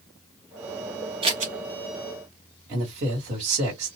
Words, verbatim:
And the fifth or sixth